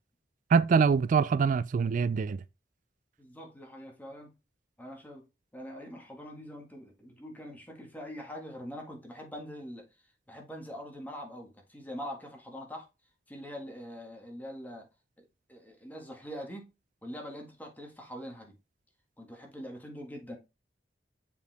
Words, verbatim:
حتى لو بتوع الحضانه نفسهم اللي هي الداده. بالظبط، دي حقيقه فعلا. انا شايف يعني ايام الحضانه دي زي ما انت بتقول كده مش فاكر فيها اي حاجه غير ان انا كنت بحب انزل، بحب انزل ارض الملعب قوي. كانت في زي ملعب كده في الحضانه تحت، في اللي هي ال- آه، اللي هي ال- آه، اللي هي الزحليقه دي، واللعبه اللي انت بتقعد تلف حوالينها دي. كنت بحب اللعبتين دول جدا.